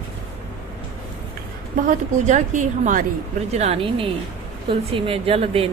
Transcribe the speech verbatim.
बहुत पूजा की हमारी ब्रजरानी ने, तुलसी में जल देने